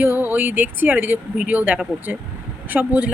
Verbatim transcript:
ওই দেখছি আর এদিকে ভিডিও দেখা পড়ছে, সব বুঝলাম।